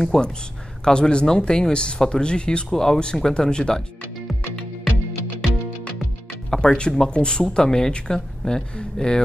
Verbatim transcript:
cinco anos, caso eles não tenham esses fatores de risco aos cinquenta anos de idade. A partir de uma consulta médica, né, uhum. é,